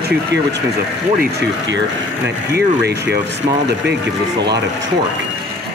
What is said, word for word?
tooth gear, which means a forty tooth gear, and that gear ratio of small to big gives us a lot of torque.